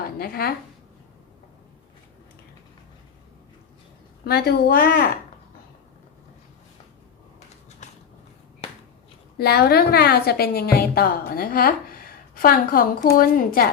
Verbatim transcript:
ก่อนนะคะมาดูว่าแล้วเรื่องราวจะเป็นยังไงต่อนะคะฝั่งของคุณจะ